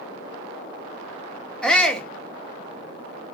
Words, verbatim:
Hey!